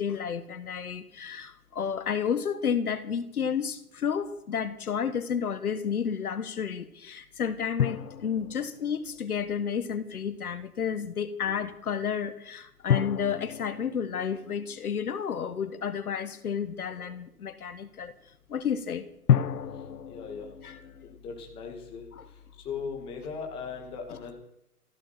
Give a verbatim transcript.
life. And I uh, I also think that weekends prove that joy doesn't always need luxury. Sometimes it mm, just needs togetherness and free time, because they add color and uh, excitement to life, which uh, you know would otherwise feel dull and mechanical. What do you say? Yeah, yeah, that's nice. So, Mega, and another